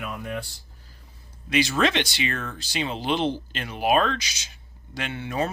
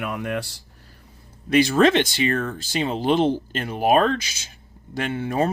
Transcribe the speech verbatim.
on this. These rivets here seem a little enlarged than normal.